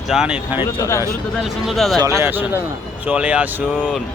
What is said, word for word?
যান এখানে চলে আসুন চলে আসুন চলে আসুন